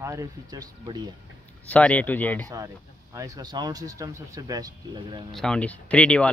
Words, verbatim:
सारे फीचर्स बढ़िया, सारे ए टू जेड सारे। हाँ, इसका साउंड सिस्टम सबसे बेस्ट लग रहा है। साउंड थ्री डी वाला